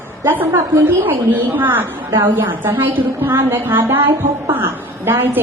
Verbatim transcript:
และสำหรับพื้นที่แห่งนี้ค่ะเราอยากจะให้ทุกท่านนะคะได้พบปะได้เจอ